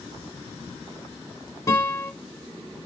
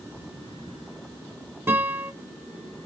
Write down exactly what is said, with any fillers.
(no speech)